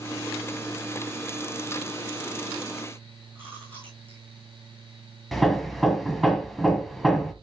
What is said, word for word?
(no speech)